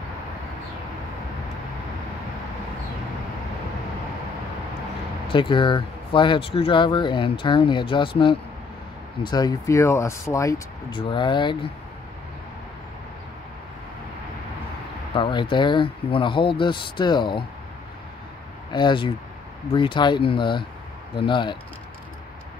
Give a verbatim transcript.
Take your flathead screwdriver and turn the adjustment until you feel a slight drag. About right there. You want to hold this still as you retighten the, the nut.